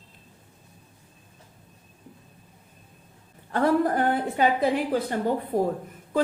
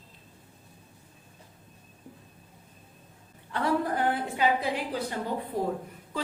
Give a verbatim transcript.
अब हम स्टार्ट कर रहे हैं क्वेश्चन नंबर फोर।